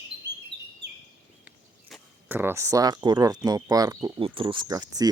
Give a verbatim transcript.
Краса курортного парку у Трускавці.